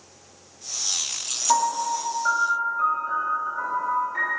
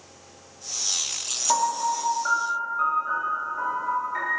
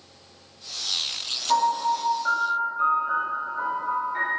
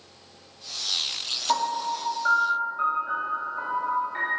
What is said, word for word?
(no speech)